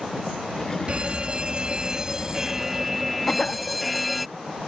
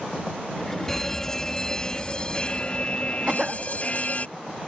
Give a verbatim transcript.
(no speech)